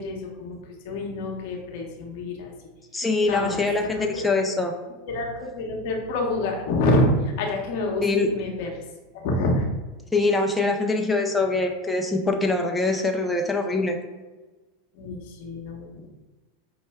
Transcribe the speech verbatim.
eso, como que usted, uy, no, qué depresión vivir así. Sí, la mayoría de la Jamás. gente eligió eso. Literal, prefiero ser prófuga allá que me busques y Sí, me perres. sí, la mayoría de la gente eligió eso que, que decís porque la verdad que debe ser, debe ser horrible. Y sí, no.